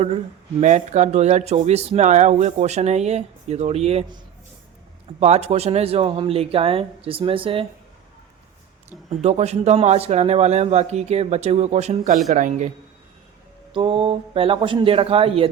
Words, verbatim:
Math का दो हज़ार चौबीस में आया हुए क्वेश्चन है ये ये तोड़िए पांच क्वेश्चन है जो हम लेके आए हैं, जिसमें से दो क्वेश्चन तो हम आज कराने वाले हैं, बाकी के बचे हुए क्वेश्चन कल कराएंगे। तो पहला क्वेश्चन दे रखा है ये